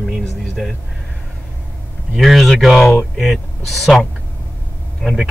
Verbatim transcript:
means these days. Years ago, it sunk and became